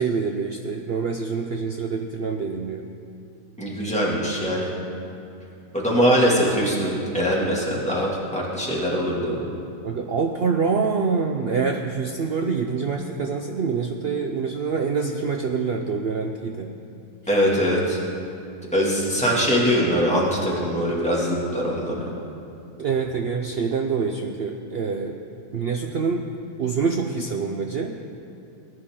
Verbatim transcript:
Şey belirliyor işte. Normal sezonu kaçıncı sırada bitirmem belirliyor. Güzelmiş yani. Orada maalesef Houston elenmese daha farklı şeyler olurdu. Bak Alparan. Eğer Houston bu arada yedinci maçta kazansaydı Minnesota'ya Minnesota'dan en az iki maç alırlardı. O garantiydi. Evet evet. Ee, Sen şey diyorsun böyle anti takım böyle biraz zıtlar onlara. Evet Ege, şeyden dolayı çünkü e, Minnesota'nın uzunu çok iyi savunmacı.